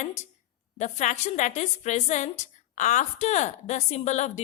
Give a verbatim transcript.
and the fraction that is present after the symbol of division